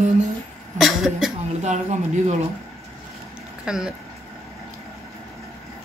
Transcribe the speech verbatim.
താഴെ കമന്റ് ചെയ്തോളൂ. കണ്ണ്